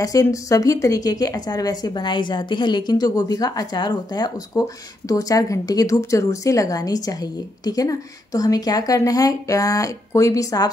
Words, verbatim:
ऐसे सभी तरीके के अचार वैसे बनाए जाते हैं, लेकिन जो गोभी का अचार होता है उसको दो चार घंटे की धूप जरूर से लगानी चाहिए, ठीक है ना। तो हमें क्या करना है, आ, कोई भी साफ